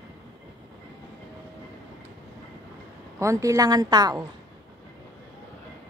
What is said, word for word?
Konti lang ang tao.